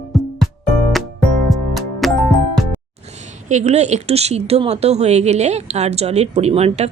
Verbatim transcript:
এগুলো একটু সিদ্ধ মতো হয়ে গেলে আর জলের পরিমাণটা